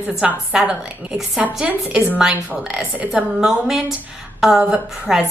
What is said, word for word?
It's not settling. Acceptance is mindfulness. It's a moment of presence.